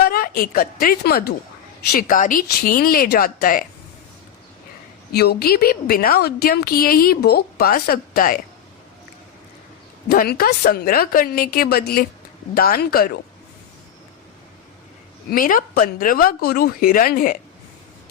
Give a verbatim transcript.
द्वारा एकत्रित मधु शिकारी छीन ले जाता है। योगी भी बिना उद्यम किए ही भोग पा सकता है। धन का संग्रह करने के बदले दान करो। मेरा पंद्रहवां गुरु हिरण है।